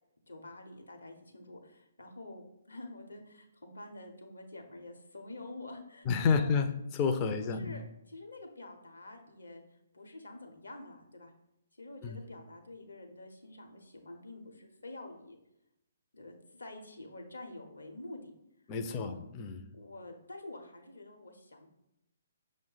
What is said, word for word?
酒吧里大家一起庆祝，然后我的同伴的中国姐们儿也怂恿我，撮合一下。就是其实那个表达也不是想怎么样嘛，对吧？其实我觉得表达对一个人的欣赏和喜欢，并不是非要以呃在一起或者占有为目的。没错，嗯。我但是我还是觉得我想